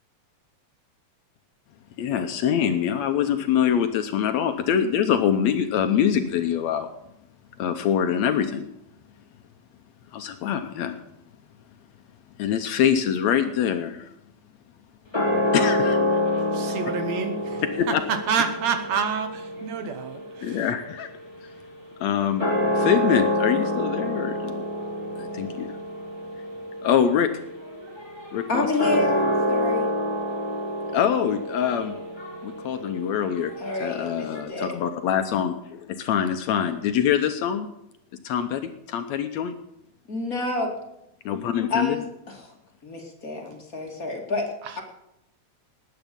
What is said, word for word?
Yeah, same. Yeah, I wasn't familiar with this one at all. But there's there's a whole mu- uh, music video out uh, for it and everything. I was like, wow, yeah. And his face is right there. See what I mean? No doubt. Yeah. Um, Figment, are you still there? Or... I think you. Oh, Rick. Rick. I'm here. Sorry. Oh, um, we called on you earlier to uh, talk about the last song. It's fine. It's fine. Did you hear this song? It's Tom Petty. Tom Petty joint. No. No pun intended. Um, oh, missed it. I'm so sorry, but. I